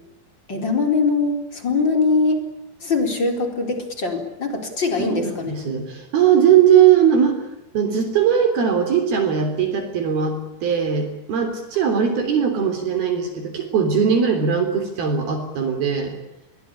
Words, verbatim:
枝豆もそんなにすぐ収穫できちゃう。なんか土がいいんそうですかね。なんです。ああ、全然、あの、ま、ずっと前からおじいちゃんがやっていたっていうのもあって、まあ、土は割といいのかもしれないんですけど、結構じゅうねんぐらいブランク期間があったので、